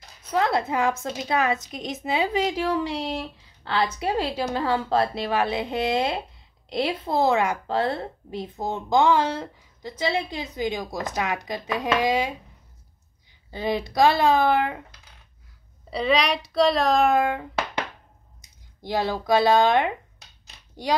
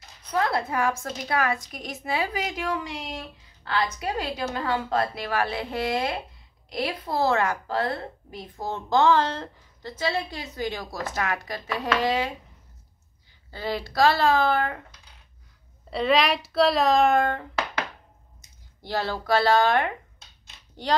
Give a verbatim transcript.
स्वागत है आप सभी का आज की इस नए वीडियो में। आज के वीडियो में हम पढ़ने वाले हैं A for Apple, B for ball. तो चले कि इस वीडियो को स्टार्ट करते हैं। Red colour, red colour, yellow colour,